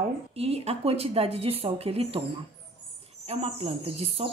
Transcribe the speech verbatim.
e a quantidade de sol que ele toma. É uma planta de sol